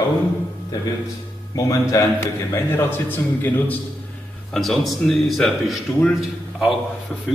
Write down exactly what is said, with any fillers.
Raum, der wird momentan für Gemeinderatssitzungen genutzt. Ansonsten ist er bestuhlt, auch verfügbar.